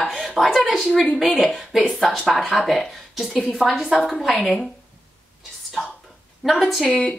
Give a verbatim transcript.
But I don't actually really mean it, but it's such a bad habit. Just if you find yourself complaining, just stop. Number two,